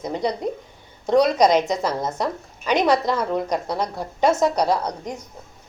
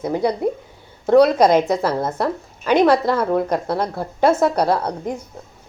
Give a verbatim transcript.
म्हणजे अगदी रोल करायचा चांगला असा. आणि मात्र हा रोल करताना घट्ट असा करा, अगदी